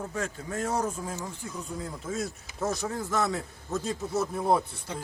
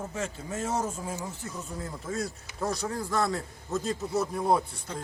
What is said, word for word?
Робити, ми його розуміємо, ми всіх розуміємо, то він, тому що він з нами в одній підводній лодці стоїть.